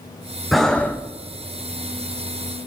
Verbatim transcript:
(no speech)